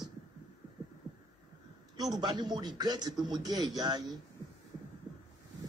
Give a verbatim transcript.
Yorùbá ni mo regret pé mo jẹ́ ìyá yín.